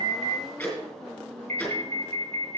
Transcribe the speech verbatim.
(no speech)